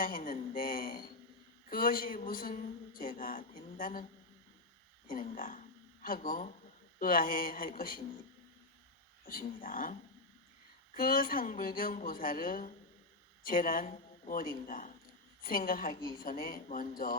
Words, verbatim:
했는데 그것이 무슨 죄가 된다는 되는가 하고 의아해 할 것입니다. 그 상불경 보살의 죄란 무엇인가 생각하기 전에 먼저